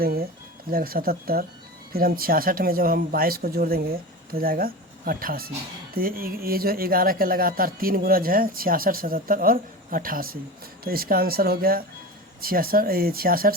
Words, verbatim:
देंगे तो हो जाएगा सतहत्तर। फिर हम छियासठ में जब हम बाईस को जोड़ देंगे तो हो जाएगा अट्ठासी। तो ये ये जो ग्यारह के लगातार तीन गुणज है छियासठ, सतहत्तर और अट्ठासी। तो इसका आंसर हो गया छियासठ छियासठ